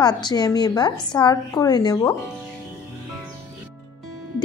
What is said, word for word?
পাত্রে আমি এবার সার্ভ করে নেব।